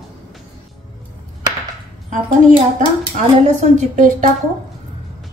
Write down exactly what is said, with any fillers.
आपण ही आता आलं लसूणची पेस्ट टाकू।